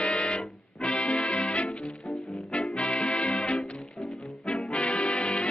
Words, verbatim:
(no speech)